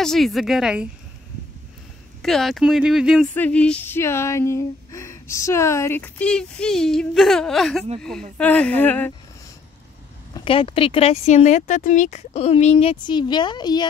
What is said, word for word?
Ложись, загорай. Как мы любим совещание. Шарик, Фи-Фи, да. Знакомый. Ага. Как прекрасен этот миг. У меня тебя, я